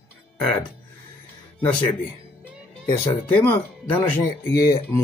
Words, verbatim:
rad na sebi. E sad, tema današnje je